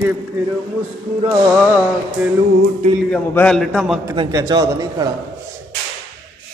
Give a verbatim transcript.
के फिर मुस्कुरा के लूट लिया मोबाइल लिटा मक तक क्या चाहता नहीं खड़ा।